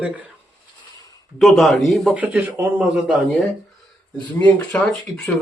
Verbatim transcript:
dodali, bo przecież on ma zadanie zmiękczać i przywracać